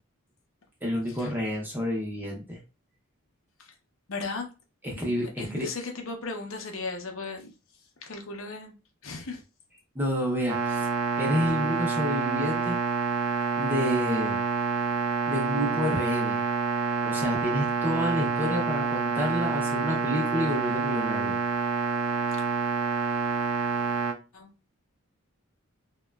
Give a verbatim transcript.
El único rehén sobreviviente. ¿Verdad? Escribe, escribe. No sé qué tipo de pregunta sería esa, porque calculo que... No, no, mira. Eres el único sobreviviente de, de un grupo de rehenes. O sea, tienes toda la historia para contarla, hacer una película y volverte millonario.